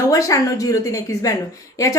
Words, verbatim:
नव्वद शहाण्णव झिरो तीन एकवीस ब्याण्णव याच्या